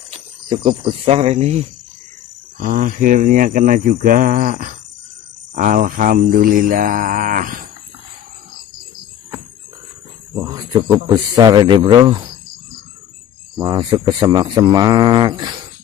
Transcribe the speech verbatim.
cukup besar ini. Akhirnya kena juga. Alhamdulillah. Wah, cukup besar ini bro. Masuk ke semak-semak.